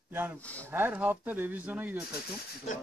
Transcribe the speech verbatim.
Yani her hafta revizyona gidiyor takım.